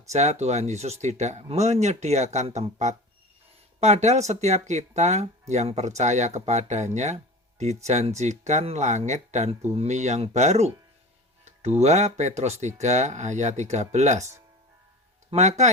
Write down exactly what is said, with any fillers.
saja Tuhan Yesus tidak menyediakan tempat. Padahal setiap kita yang percaya kepadanya dijanjikan langit dan bumi yang baru. dua Petrus tiga ayat tiga belas. Maka